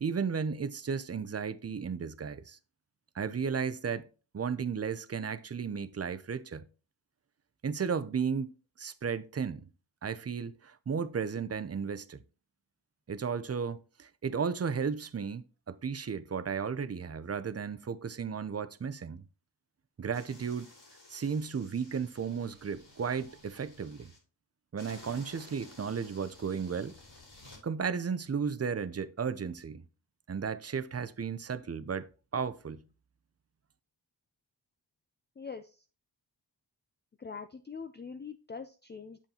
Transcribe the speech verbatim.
even when it's just anxiety in disguise. I've realized that wanting less can actually make life richer. Instead of being spread thin, I feel more present and invested. It's also it also helps me appreciate what I already have rather than focusing on what's missing. Gratitude seems to weaken FOMO's grip quite effectively. When I consciously acknowledge what's going well, comparisons lose their urge- urgency, and that shift has been subtle but powerful. Yes, gratitude really does change